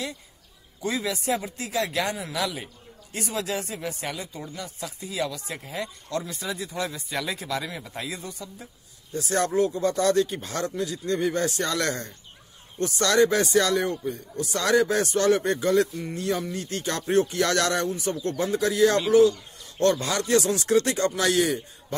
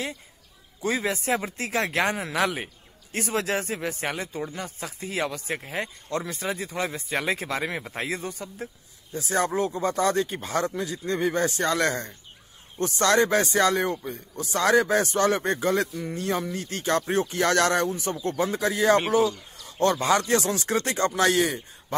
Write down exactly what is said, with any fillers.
कोई वेश्यावृत्ति का ज्ञान न ले, इस वजह से वेश्यालय तोड़ना सख्त ही आवश्यक है। और मिश्रा जी थोड़ा वेश्यालय के बारे में बताइए दो शब्द। जैसे आप लोगों को बता दें कि भारत में जितने भी वेश्यालय हैं उस सारे वेश्यालयों पे उस सारे वेश्यालयों पे गलत नियम नीति का प्रयोग किया जा रहा है। उन सबको बंद करिए आप लोग और भारतीय संस्कृति अपनाइए।